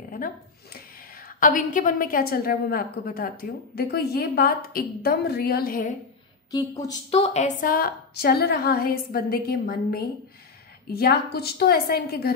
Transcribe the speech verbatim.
है ना। अब इनके मन में क्या चल रहा है वो मैं आपको बताती हूँ। देखो ये बात एकदम रियल है कि कुछ तो ऐसा चल रहा है इस बंदे के मन में, या कुछ तो ऐसा इनके घर